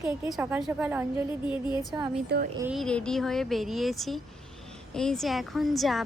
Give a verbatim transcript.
কে কে সকাল সকাল অঞ্জলি দিয়ে দিয়েছো। আমি তো এই রেডি হয়ে বেরিয়েছি, এই যে এখন যাব